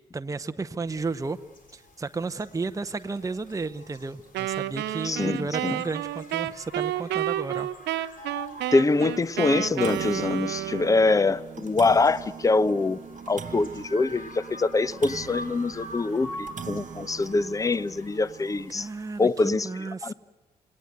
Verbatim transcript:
também é super fã de JoJo, só que eu não sabia dessa grandeza dele, entendeu? Eu sabia que Sim. o JoJo era tão grande quanto você tá me contando agora, ó. Teve muita influência durante os anos. É, o Araki, que é o autor de JoJo, ele já fez até exposições no Museu do Louvre com, com seus desenhos, ele já fez ah, roupas inspiradas.